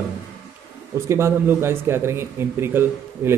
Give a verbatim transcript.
उसके बाद हम लोग गाइस क्या करेंगे, एम्पिरिकल